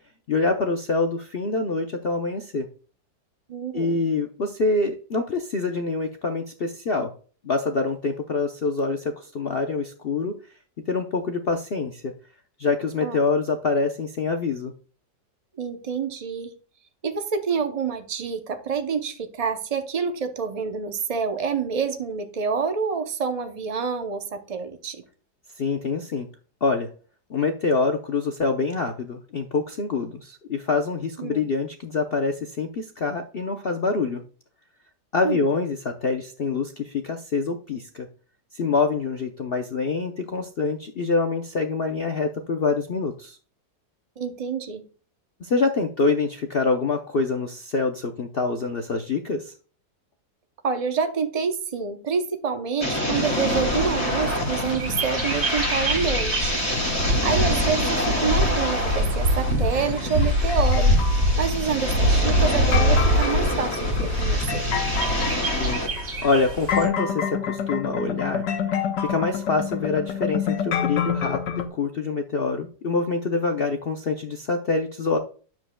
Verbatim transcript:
e olhar para o céu do fim da noite até o amanhecer. Hum, E você não precisa de nenhum equipamento especial, basta dar um tempo para os seus olhos se acostumarem ao escuro e ter um pouco de paciência, já que os tá, meteoros aparecem sem aviso. entendi. E você tem alguma dica para identificar se aquilo que eu estou vendo no céu é mesmo um meteoro ou só um avião ou satélite? Sim, tenho sim. Olha, um meteoro cruza o céu bem rápido, em poucos segundos, e faz um risco Hum, brilhante que desaparece sem piscar e não faz barulho. hum, Aviões e satélites têm luz que fica acesa ou pisca, se movem de um jeito mais lento e constante e geralmente seguem uma linha reta por vários minutos. entendi. Você já tentou identificar alguma coisa no céu do seu quintal usando essas dicas? Olha, eu já tentei sim, principalmente quando eu vejo alguma luz cruzando o céu do meu quintal à noite. Aí às vezes eu fico na dúvida se é satélite ou meteoro, mas usando essas dicas agora vai ficar mais fácil de reconhecer. Olha, conforme você se acostuma a olhar, fica mais fácil ver a diferença entre o brilho rápido e curto de um meteoro e o movimento devagar e constante de satélites ou